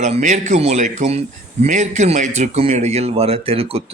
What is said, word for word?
மேற்கு மூலைக்கும் மேற்கு மையத்திற்கும் இடையில் வர தெருக்கூத்து.